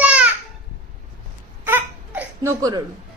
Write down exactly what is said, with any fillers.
नको रडू.